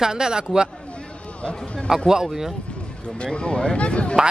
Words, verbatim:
Gak entek tak gua. Hah? Aku gua opo ya? Yo mengko wae.